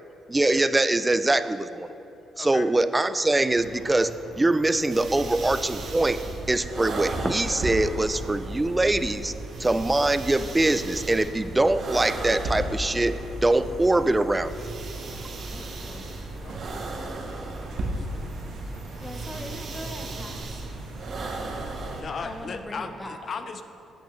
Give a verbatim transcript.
Yeah, yeah, that is exactly what's going on. So okay. What I'm saying is because you're missing the overarching point is for what he said was for you ladies to mind your business. And if you don't like that type of shit, don't orbit around it. Yeah, sorry, no, go ahead, Cass. No, I, I, I'm, I'm just